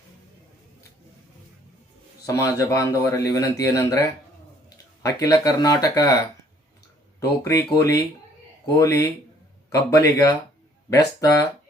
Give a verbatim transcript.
ಸಮಾಜ ಬಾಂಧವರಲ್ಲಿ ವಿನಂತಿ ಏನಂದರೆ, ಅಖಿಲ ಕರ್ನಾಟಕ ಟೋಕ್ರಿ ಕೋಲಿ ಕೋಲಿ ಕಬ್ಬಲಿಗ ಬೆಸ್ತ